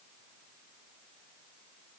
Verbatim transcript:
(no speech)